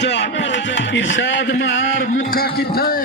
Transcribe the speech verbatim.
इरशाद मार मुखा किथे